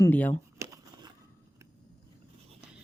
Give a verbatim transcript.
เดียว